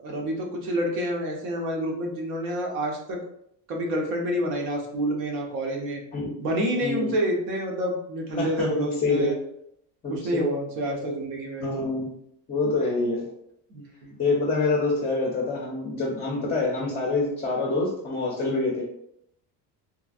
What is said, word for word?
और अभी तो कुछ लड़के हैं ऐसे हैं हमारे ग्रुप में जिन्होंने आज तक कभी गर्लफ्रेंड भी नहीं बनाई, ना स्कूल में ना कॉलेज में, बनी ही नहीं उनसे, इतने मतलब निठल्ले थे वो लोग, सही है। इतने कुछ नहीं अच्छा। हुआ उनसे आज तक जिंदगी में। हाँ, वो तो है ही है। हम्म। एक पता है मेरा दोस्त क्या करता था, हम जब हम पता है हम सारे चारों दोस्त हम हॉस्टल में गए थे।